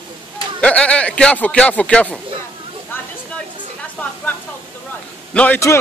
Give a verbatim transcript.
Eh, eh, eh, careful, careful, careful. No, I'm just noticing. That's why I've grabbed hold of the rope. No, it will.